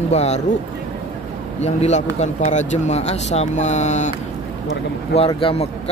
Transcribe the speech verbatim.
baru yang dilakukan para jemaah sama warga Mekah, warga Mekah